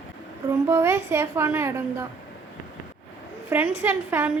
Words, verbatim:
ரொம்பவே சேஃபான இடம்தான். Friends and family